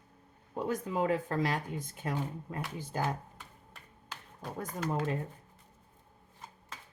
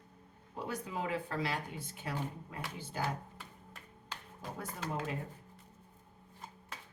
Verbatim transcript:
What was the motive for Matthew's killing? Matthew's death. What was the motive?